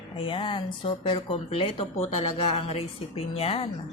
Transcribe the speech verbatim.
Ayan, super kompleto po talaga ang recipe niyan.